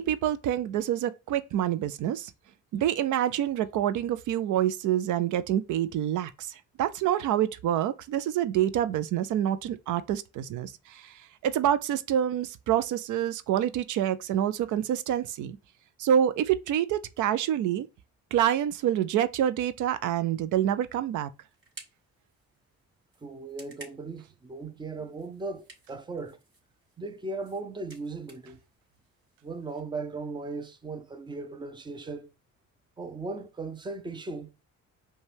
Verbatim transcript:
People think this is a quick money business. They imagine recording a few voices and getting paid lakhs. That's not how it works. This is a data business and not an artist business. It's about systems, processes, quality checks, and also consistency. So if you treat it casually, clients will reject your data and they'll never come back. So A I companies don't care about the effort, they care about the usability. One wrong background noise, one unclear pronunciation, or one consent issue